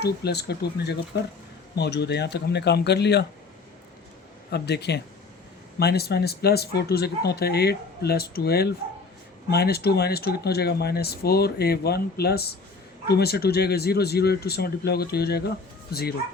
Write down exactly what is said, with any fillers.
Two plus का to अपनी जगह पर मौजूद है। यहाँ तक हमने काम कर लिया। अब देखें minus minus plus, four to से कितना होता है eight plus twelve, minus two minus two कितना हो जाएगा माइनस फोर, ए वन प्लस टू में से टू जाएगा ज़ीरो, ज़ीरो टू से मल्टीप्लाई होगा तो ये हो जाएगा ज़ीरो।